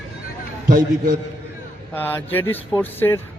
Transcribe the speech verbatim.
tie breaker JD স্পোর্টসের